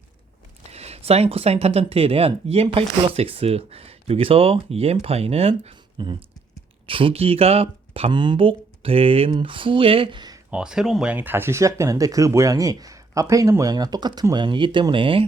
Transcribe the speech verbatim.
사인, 코사인, 탄젠트에 대한 이엠파이 플러스 x. 여기서 이엠파이는 음, 주기가 반복된 후에 어, 새로운 모양이 다시 시작되는데 그 모양이 앞에 있는 모양이랑 똑같은 모양이기 때문에